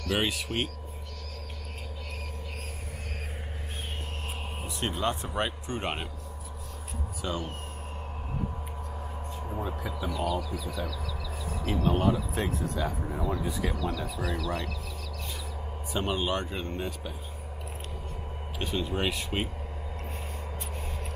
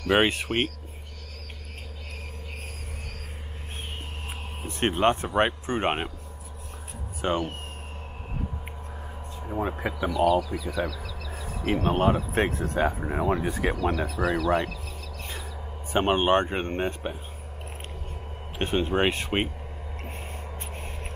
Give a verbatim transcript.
Very sweet. You see lots of ripe fruit on it. So I don't want to pick them all because I've eaten a lot of figs this afternoon. I want to just get one that's very ripe. Some are larger than this, but this one's very sweet.